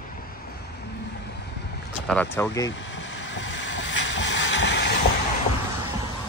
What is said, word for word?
At a tailgate.